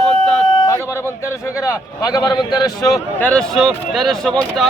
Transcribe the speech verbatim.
পঞ্চাশ ভাগে বারো এবং তেরোশো গেরা ভাগে বারো এবং তেরোশো তেরোশো তেরোশো পঞ্চাশ